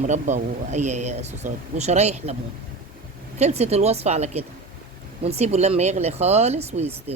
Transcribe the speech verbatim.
مربى واي صوصات وشرايح ليمون. خلصت الوصفة على كده، ونسيبه لما يغلي خالص ويستوي.